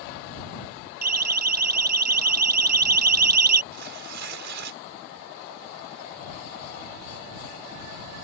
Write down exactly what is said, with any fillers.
(no speech)